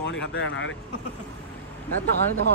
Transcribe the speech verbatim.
नहीं खादा जाना मैं